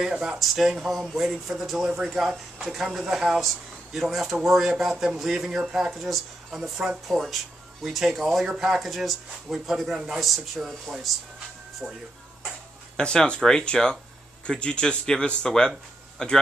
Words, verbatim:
about staying home, waiting for the delivery guy to come to the house. You don't have to worry about them leaving your packages on the front porch. We take all your packages and we put them in a nice, secure place for you. That sounds great, Joe. Could you just give us the web address?